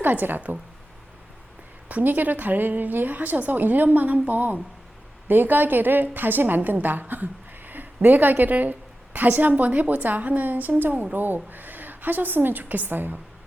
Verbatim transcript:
가지라도 분위기를 달리 하셔서 일 년만 한번 내 가게를 다시 만든다. 내 가게를 다시 한번 해보자 하는 심정으로 하셨으면 좋겠어요.